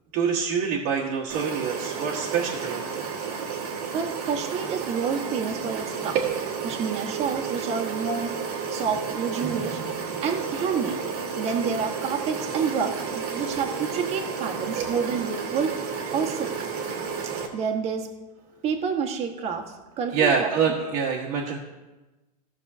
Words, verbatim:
Tourists usually buy, you know, souvenirs. What's special about them? Well, Kashmir is world famous for its craft. Pashmina shawls, which are warm, soft, luxurious, and handmade. Then there are carpets and rugs, which have intricate patterns woven with wool or silk. Then there's paper mache crafts, colorful Yeah, drawing. color. Yeah, you mentioned